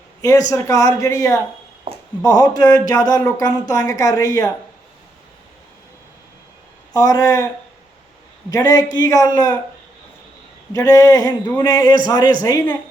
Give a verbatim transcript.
ਇਹ ਸਰਕਾਰ ਜਿਹੜੀ ਆ ਬਹੁਤ ਜ਼ਿਆਦਾ ਲੋਕਾਂ ਨੂੰ ਤੰਗ ਕਰ ਰਹੀ ਆ। ਔਰ ਜਿਹੜੇ ਕੀ ਗੱਲ ਜਿਹੜੇ ਹਿੰਦੂ ਨੇ ਇਹ ਸਾਰੇ ਸਹੀ ਨੇ?